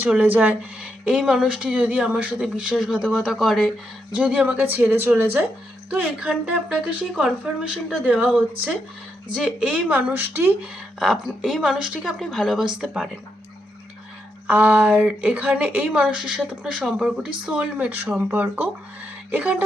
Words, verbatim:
চলে যায়, এই মানুষটি যদি আমার সাথে বিশ্বাসঘাতকতা করে, যদি আমাকে ছেড়ে চলে যায়, তো এখানটা আপনাকে সেই কনফার্মেশনটা দেওয়া হচ্ছে যে এই মানুষটি এই মানুষটিকে আপনি ভালোবাসতে পারেন। আর এখানে এই মানুষটির সাথে আপনার সম্পর্কটি সোলমেট সম্পর্ক। এখানটা